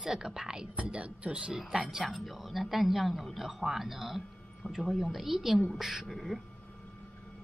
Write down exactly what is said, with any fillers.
这个牌子的就是淡酱油。那淡酱油的话呢，我就会用个一点五匙。